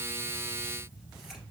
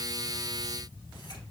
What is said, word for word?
(no speech)